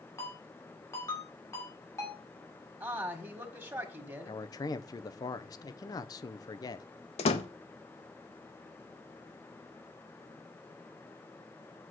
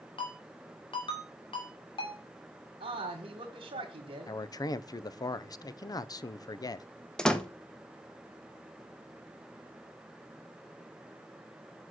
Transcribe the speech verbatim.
Ah, he looked a shark, he did. Our tramp through the forest I cannot soon forget.